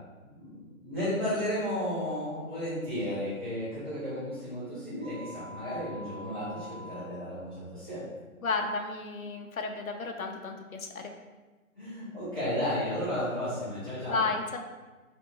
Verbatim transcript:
Ne riparleremo volentieri, e credo che abbiamo gusti molto simili e chissà, magari un giorno o l'altro ci capiterà di andare a un concerto assieme. Guarda, mi farebbe davvero tanto, tanto piacere. Okay dai, allora alla prossima. Ciao, ciao. Vai, cia